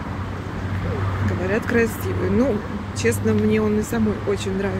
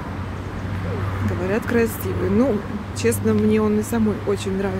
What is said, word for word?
Говорят, красивый. Ну, честно, мне он и самой очень нравится.